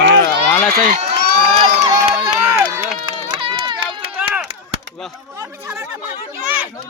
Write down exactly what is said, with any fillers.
उहाँलाई चाहिँ